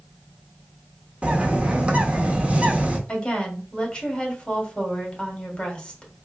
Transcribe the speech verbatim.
Again, let your head fall forward on your breast.